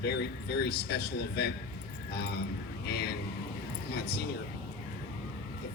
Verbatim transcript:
Very, very special event, um, and Monsignor